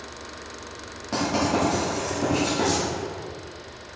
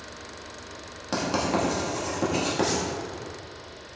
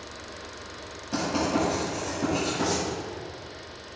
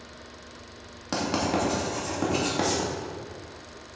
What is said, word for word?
(no speech)